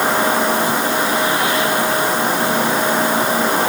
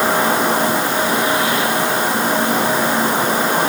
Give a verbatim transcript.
(no speech)